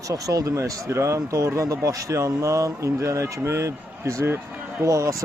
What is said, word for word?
Çox sağ ol demək istəyirəm. Doğrudan da başlayandan indiyənə kimi bizi qulaq asıb